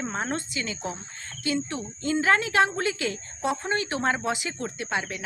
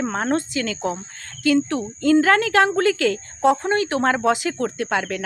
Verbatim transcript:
মানুষ চেনে কম, কিন্তু ইন্দ্রাণী গাঙ্গুলিকে কখনোই তোমার বশে করতে পারবে না।